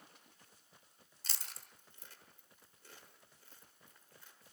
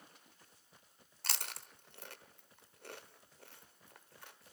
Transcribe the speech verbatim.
(no speech)